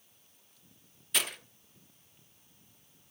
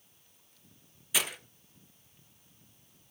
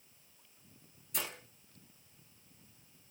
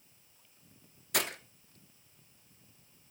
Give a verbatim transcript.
(no speech)